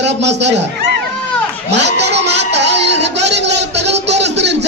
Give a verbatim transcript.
ಮಾಸ್ತರ ಮಾತಾಡೋ ಮಾತಾ ಇಲ್ಲಿ ರೆಕಾರ್ಡಿಂಗ್ ತೆಗೆದು ತೋರಿಸ್ತೀನಿ.